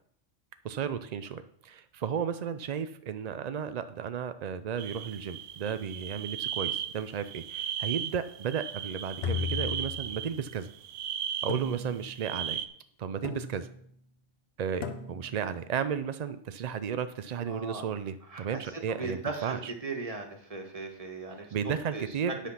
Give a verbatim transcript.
قصير وتخين شوية، فهو مثلًا شايف إن أنا لأ، ده أنا آآ ده بيروح الgym، ده بيعمل لبس كويس، ده مش عارف إيه، هيبدأ بدأ قبل بعد كده قبل كده يقول لي مثلًا ما تلبس كذا، أقول له مثلًا مش لايق عليَّ، طب ما تلبس كذا، آآ ومش لايق عليَّ، اعمل مثلًا التسريحة دي، إيه رأيك في التسريحة دي، وريني آه، صور ليها، طب هي مش هي حسيته هي ما بيتدخّل تنفعش. كتير يعني في في في يعني في أسلوب بيتدخّل في كتير. شكل